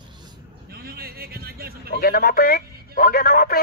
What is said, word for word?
Ongea na mapik. Ongea na mapik.